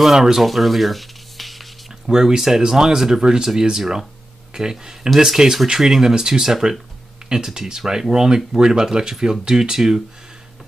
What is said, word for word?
on our result earlier where we said as long as the divergence of E is zero, okay, in this case we're treating them as two separate entities, right? We're only worried about the electric field due to